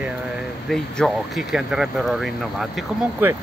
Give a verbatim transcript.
eh, dei giochi che andrebbero rinnovati. Comunque